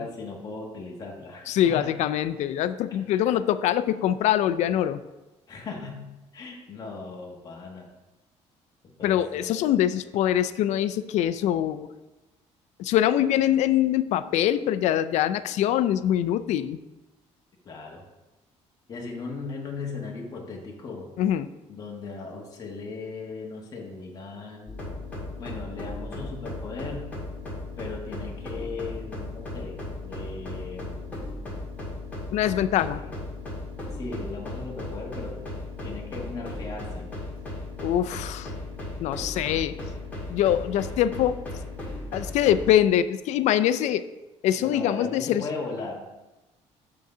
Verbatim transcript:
Si no puedo utilizarla. Sí, básicamente, ¿verdad? Porque incluso cuando tocaba lo que compraba lo volvía en oro. No, pana, no puede Pero esos ser. son de esos poderes que uno dice que eso suena muy bien en, en- en papel, pero ya, ya en acción es muy inútil. Claro. Y así en un, en un escenario hipotético Ujú. donde a usted le, no sé, le digan, bueno, le damos un superpoder, pero tiene que, no sé, eh, Una desventaja. sí, le damos un superpoder, pero tiene que nerfearse. Uf, no sé. Yo, ya es tiempo. Es que depende. Es que imagínese eso, digamos, Bueno, de no ser. puede volar.